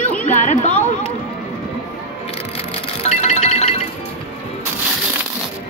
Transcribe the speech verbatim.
You gotta go.